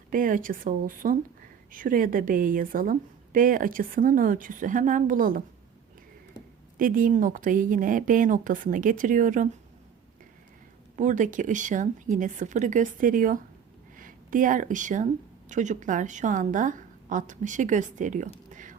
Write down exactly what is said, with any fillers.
B açısı olsun. Şuraya da B yazalım. B açısının ölçüsü hemen bulalım. Dediğim noktayı yine B noktasına getiriyorum. Buradaki ışın yine sıfırı gösteriyor. Diğer ışın çocuklar şu anda altmışı gösteriyor.